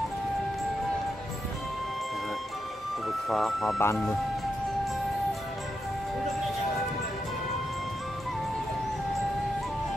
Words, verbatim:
khu vực hoa, hoa ban luôn.